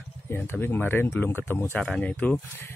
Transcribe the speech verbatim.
ya, tapi kemarin belum ketemu caranya itu.